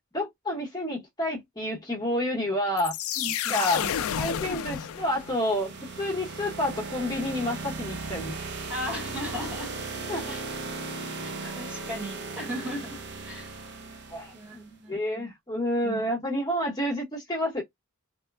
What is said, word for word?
どこの店に行きたいっていう希望よりは、じゃあ、回転寿司と、あと、普通にスーパーとコンビニに真っ先に行きたいです。あー確かに。えー、うん、やっぱ日本は充実してます。